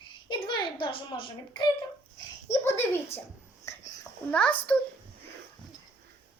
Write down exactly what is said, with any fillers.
І двері теж можу відкрити. І подивіться, у нас тут